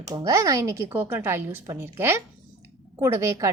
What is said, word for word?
நான் இன்றைக்கி coconut oil use பண்ணியிருக்கேன். கூடவே